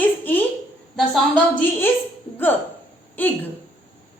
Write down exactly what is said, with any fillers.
is E, the sound of G is G, ig.